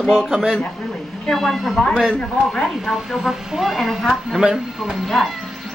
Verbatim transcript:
Well, come in. Definitely. Tier one providers have already helped over four and a half million people in debt.